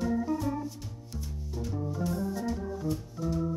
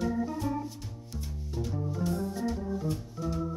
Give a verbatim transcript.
(no speech)